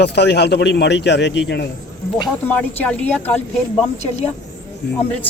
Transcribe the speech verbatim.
ਰਸਤਾ ਦੀ ਹਾਲਤ ਬੜੀ ਮਾੜੀ ਚੱਲ ਰਹੀ, ਕੀ ਕਹਿਣਾ? ਬਹੁਤ ਮਾੜੀ ਚੱਲ ਰਹੀ ਹੈ। ਕੱਲ ਫਿਰ ਬੰਬ ਚੱਲਿਆ ਅੰਮ੍ਰਿਤਸਰ